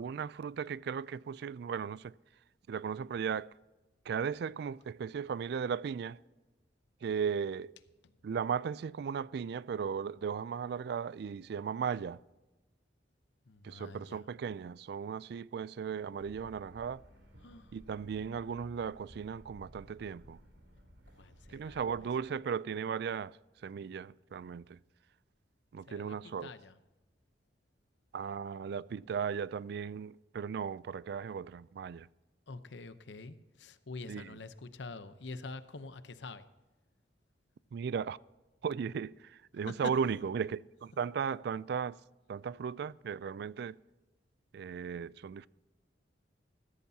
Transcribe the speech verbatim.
una fruta que creo que es posible, bueno, no sé si la conocen por allá, que ha de ser como especie de familia de la piña, que la mata en sí es como una piña, pero de hojas más alargadas y se llama malla, que son, pero son Maya. pequeñas, son así, pueden ser amarillas o anaranjadas, y también algunos la cocinan con bastante tiempo. ¿Cuál Tiene un sabor será? dulce, pero tiene varias semillas realmente, no tiene ¿Será la una sola. pitaya? Ah, la pitaya también, pero no, por acá es otra, malla. Ok, ok. Uy, esa no la he Sí, escuchado. ¿Y esa como a qué sabe? mira, oye, es un sabor único. Mira, es que son tantas, tantas, tantas frutas que realmente eh, son